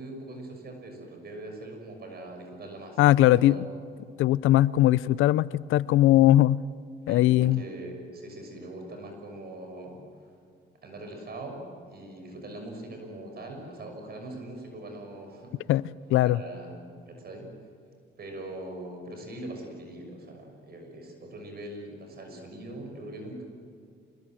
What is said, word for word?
Un poco disociante de eso, porque debe hacerlo como para disfrutarla más. Ah, claro, a ti te gusta más como disfrutar más que estar como Es ahí. que sí, sí, sí, me gusta más como andar relajado y disfrutar la música como tal. O sea, ojalá no ser músico para no, Claro. para, ¿cachai? Pero, pero sí, lo paso increíble, o sea, es, es otro nivel, o sea, el sonido, yo creo que nunca.